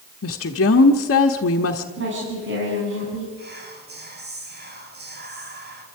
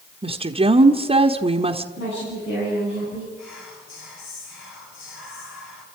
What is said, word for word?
Mister Jones says we must... I should be very unhappy.